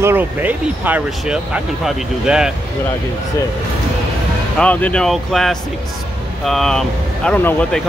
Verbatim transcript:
Little baby pirate ship. I can probably do that without getting sick. Oh, then they're old classics. Um, I don't know what they call